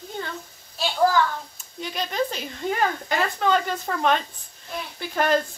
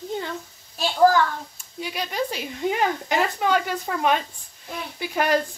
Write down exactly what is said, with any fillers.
you know. It will. You get busy. Yeah. And it smelled like this for months because